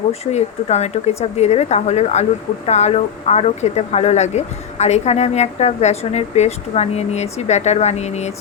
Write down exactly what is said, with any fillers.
অবশ্যই একটু tomato ketchup দিয়ে দেবে, তাহলে আলুর পুরটা আরও আরও খেতে ভালো লাগে। আর এখানে আমি একটা বেসনের পেস্ট বানিয়ে নিয়েছি, ব্যাটার বানিয়ে নিয়েছি।